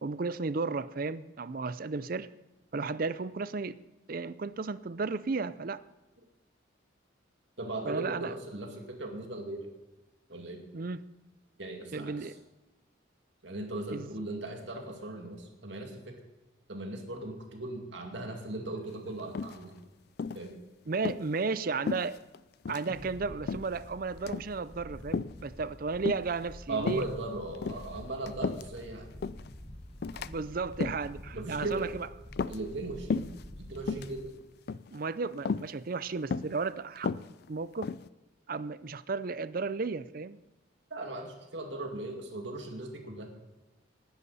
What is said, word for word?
وممكن اصلا يضرك، فاهم؟ لو هتستخدم سر فلو حد عرفه ممكن اصلا ي- يعني ممكن انت اصلا تتضر فيها، فلا. طب فانا اعتقد لا برضه نفس انا نفس الفكره بالنسبه لغيري، ولا ايه؟ امم يعني بس بال... العكس. يعني انت مثلا إز... بتقول انت عايز تعرف اسرار الناس، طب ما هي نفس الفكره. طب ما الناس برضه ممكن تكون عندها نفس اللي انت قلته ده كله عارفها عني. فاهم؟ ما... ماشي، عندها عندها الكلام ده، بس هم لا هم اللي اتضروا مش انا اللي اتضر، فاهم؟ بس طب, طب انا ليه اجي على نفسي اه هم ليه؟ يتضروا، اه اما انا اتضرر ازاي يعني؟ بالظبط يعني. مفيش يعني عايز اقول لك كده. إيه، الاثنين وحشين، الاثنين وحشين جدا. ما هي اتنين- ما- ماشي اتنين وحشين، بس لو انا اتحطيت في موقف أم- مش هختار الضرر ليا، فاهم؟ لا انا ما عنديش مشكله اتضرر ليه، بس ما اضرش الناس دي كلها.